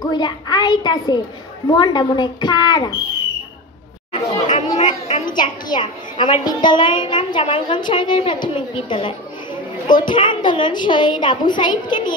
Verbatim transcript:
কইরা আইতাছে মনটা মনে খারাপ। আমি জাকিয়া, আমার বিদ্যালয়ের নাম জামালগঞ্জ সরকারি প্রাথমিক বিদ্যালয়। কোঠা আন্দোলন শহীদ আবু সাইদকে নিয়ে